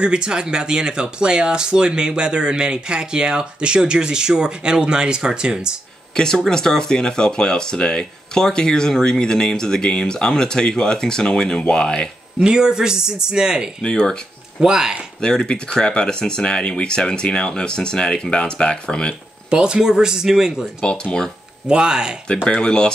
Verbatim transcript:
We're going to be talking about the N F L playoffs, Floyd Mayweather and Manny Pacquiao, the show Jersey Shore, and old nineties cartoons. Okay, so we're going to start off the N F L playoffs today. Clark here's going to read me the names of the games. I'm going to tell you who I think's going to win and why. New York versus Cincinnati. New York. Why? They already beat the crap out of Cincinnati in week seventeen. I don't know if Cincinnati can bounce back from it. Baltimore versus New England. Baltimore. Why? They barely lost